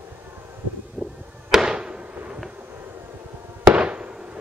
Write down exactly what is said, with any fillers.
(no speech)